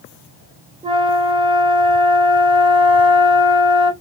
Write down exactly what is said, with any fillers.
(no speech)